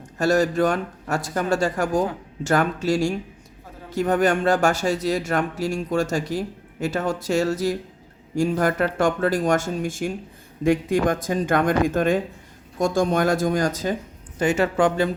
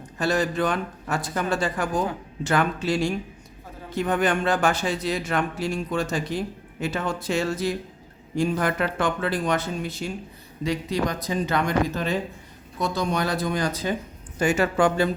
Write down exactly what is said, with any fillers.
Hello everyone, আজকে আমরা দেখাবো ড্রাম ক্লিনিং, কিভাবে আমরা বাসায় যেয়ে ড্রাম ক্লিনিং করে থাকি। এটা হচ্ছে LG inverter top loading washing machine. দেখতেই পাচ্ছেন ড্রামের ভিতরে কত ময়লা জমে আছে। তো এটার প্রবলেম